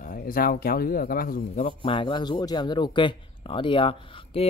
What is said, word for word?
Đấy, dao kéo thứ là các bác dùng để các bác mài, các bác rũa cho em rất ok. Đó thì cái